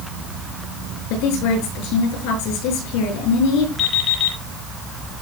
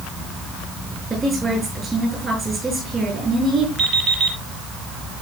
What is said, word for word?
With these words, the king of the foxes disappeared, and in a